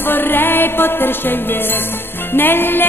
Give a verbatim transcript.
Vorrei poter scegliere nelle